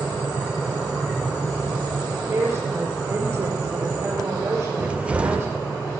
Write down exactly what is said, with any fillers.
Pierce was intern for the Federal Road Safety Task Force.